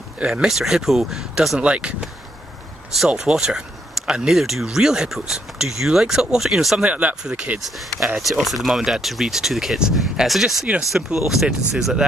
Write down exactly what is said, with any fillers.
uh, Mister Hippo doesn't like salt water, and neither do real hippos. Do you like salt water? You know, something like that for the kids, uh, to, or for the mum and dad to read to the kids. Uh, so just, you know, simple little sentences like that.